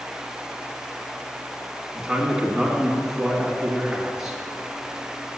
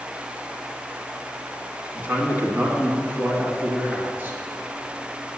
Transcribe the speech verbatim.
Time that could not be brought after their habits.